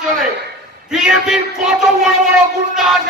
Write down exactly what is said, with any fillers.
বিজেপির কত বড় বড় গুন্ডা আছে